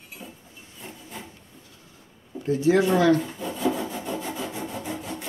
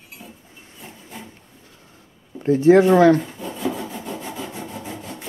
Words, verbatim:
Придерживаем.